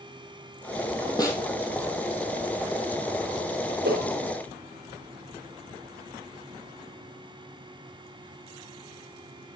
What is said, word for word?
(no speech)